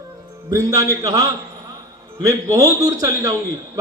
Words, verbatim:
वृंदा ने कहा मैं बहुत दूर चली जाऊंगी।